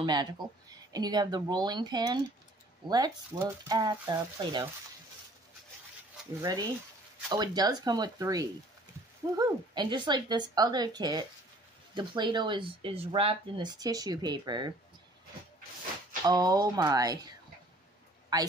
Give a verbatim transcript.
magical. And you have the rolling pin. Let's look at the Play-Doh. You ready? Oh, it does come with three. Woohoo! And just like this other kit, the Play-Doh is, is wrapped in this tissue paper. Oh my. I